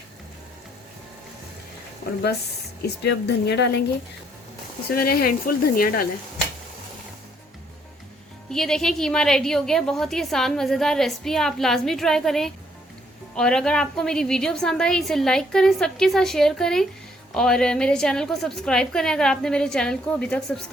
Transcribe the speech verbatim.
और बस इस पे अब धनिया डालेंगे। इसमें मैंने हैंडफुल धनिया डाला है। ये देखें कीमा रेडी हो गया। बहुत ही आसान मज़ेदार रेसिपी है, आप लाजमी ट्राई करें। और अगर आपको मेरी वीडियो पसंद आई इसे लाइक करें, सबके साथ शेयर करें और मेरे चैनल को सब्सक्राइब करें अगर आपने मेरे चैनल को अभी तक सब्सक्राइब